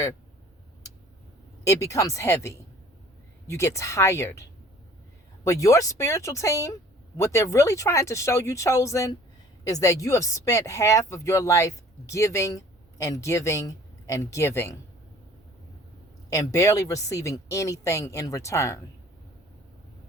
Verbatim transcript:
it becomes heavy. You get tired. But your spiritual team, what they're really trying to show you, chosen, is that you have spent half of your life giving and giving and giving and barely receiving anything in return.